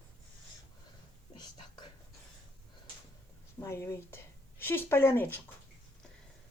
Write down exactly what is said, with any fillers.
Ось так. Має вийти. Шість паляничок.